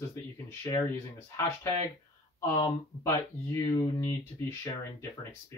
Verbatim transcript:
that you can share using this hashtag, um, but you need to be sharing different experiences.